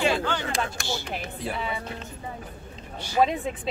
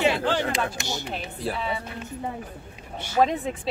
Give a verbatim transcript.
Yeah, in about your court case. Yeah. Um, what is expected?